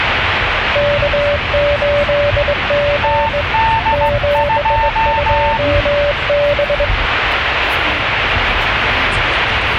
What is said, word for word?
(no speech)